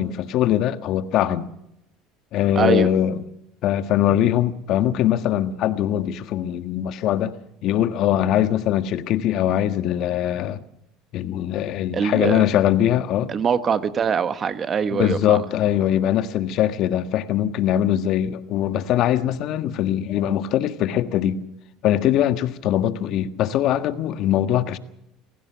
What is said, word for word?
فالشغل ده هو بتاعهم. ايوه. آه، ف- فنوريهم. فممكن مثلا حد وهو بيشوف المشروع ده يقول اه انا عايز مثلا شركتي، او عايز ال- ال- الحاجه اللي انا ال- شغال بيها. اه الموقع بتاعي او حاجه، ايوه ايوه بالظبط، فاهمك. ايوه، يبقى نفس الشكل ده. فاحنا ممكن نعمله ازاي؟ بس انا عايز مثلا في ال... يبقى مختلف في الحته دي. فنبتدي بقى نشوف طلباته ايه. بس هو عجبه الموضوع